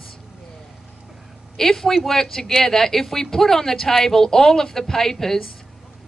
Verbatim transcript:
If we work together, if we put on the table all of the papers